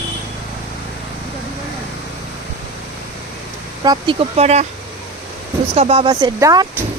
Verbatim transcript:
प्राप्तिको परा उसका बाबा से डांट।